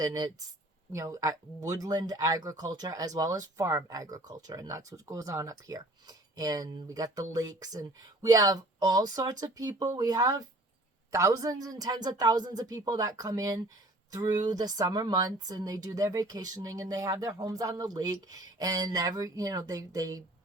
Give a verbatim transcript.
and it's, you know, woodland agriculture as well as farm agriculture. And that's what goes on up here. And we got the lakes, and we have all sorts of people. We have thousands and tens of thousands of people that come in through the summer months, and they do their vacationing, and they have their homes on the lake, and every, you know, they, they